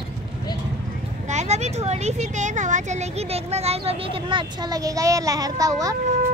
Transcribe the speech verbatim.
Guys अभी थोड़ी सी तेज हवा चलेगी, देखना गाइस अभी कितना अच्छा लगेगा ये लहरता हुआ।